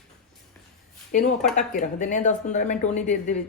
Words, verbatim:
ਇਹਨੂੰ ਆਪਾਂ ਢੱਕ ਕੇ ਰੱਖ ਦਿੰਦੇ ਹਾਂ ਦਸ ਪੰਦਰਾਂ ਮਿੰਟ ਉਨੀ ਦੇਰ ਦੇ ਵਿੱਚ